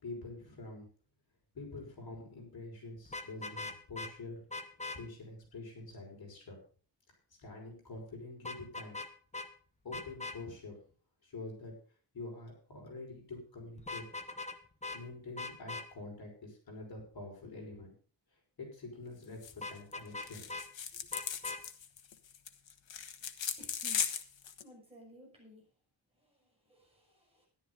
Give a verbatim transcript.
People from people form impressions through posture, facial expressions, and gesture. Standing confidently with an open posture shows that you are all ready to communicate. Maintaining eye contact is another powerful element. It signals respect and connection. Absolutely.